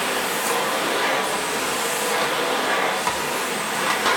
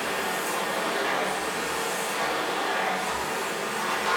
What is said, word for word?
(no speech)